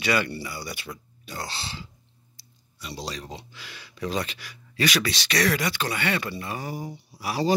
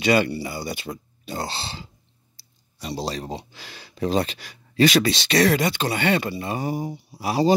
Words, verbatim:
Jack, no, that's what, oh, unbelievable. People are like, you should be scared. That's going to happen. No, I'm going